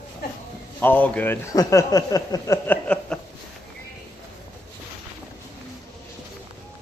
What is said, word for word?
All good.